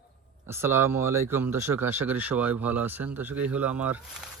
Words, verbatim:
আসসালামু আলাইকুম দর্শক, আশা করি সবাই ভালো আছেন। দর্শক, এই হলো আমার